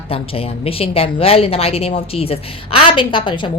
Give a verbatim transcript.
them Jayam. Wishing them well in the mighty name of Jesus. आप इनका परिश्रम